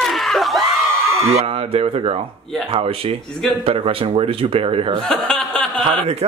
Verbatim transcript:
You went on a date with a girl. Yeah. How is she? She's good. Better question, where did you bury her? How did it go?